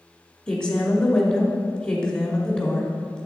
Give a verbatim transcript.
He examined the window, he examined the door.